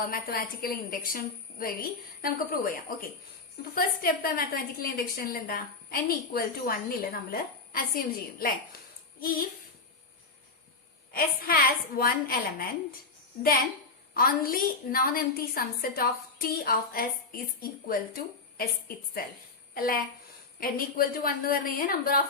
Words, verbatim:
Mathematical induction വഴി നമുക്ക് prove ചെയ്യാം. ഓക്കെ, അപ്പൊ ഫസ്റ്റ് സ്റ്റെപ്പ് മാത്തമാറ്റിക്കൽ ഇൻഡക്ഷനിൽ എന്താ, n ഈക്വൽ ടു വണ്ണില് നമ്മൾ അസ്യൂം ചെയ്യും അല്ലെ. If S has one element, then only non-empty subset of T of S is equal to S itself. അല്ലെ, n equal to one എന്ന് പറഞ്ഞു കഴിഞ്ഞാൽ നമ്പർ ഓഫ്